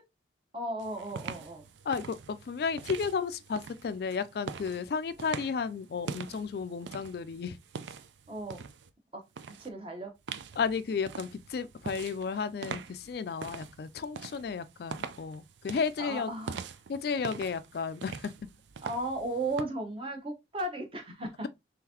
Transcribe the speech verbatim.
어어어어어. 아 이거 어 분명히 티비에서 한 번씩 봤을 텐데 약간 그 상의 탈의한 어 엄청 좋은 몸짱들이 어. 막 빛을 달려? 아니 그 약간 비치 발리볼 하는 그 씬이 나와. 약간 청춘의 약간 어 그 해질녘 아. 해질녘의 약간 아 오 정말 꼭 봐야 되겠다.